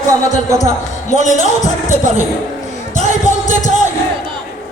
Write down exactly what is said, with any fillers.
আমাদের কথা মনে নাও থাকতে পারে। তাই বলতে চাই